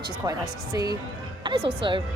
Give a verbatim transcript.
which is quite nice to see. And it's also